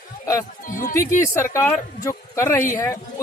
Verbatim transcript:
UP की सरकार जो कर रही है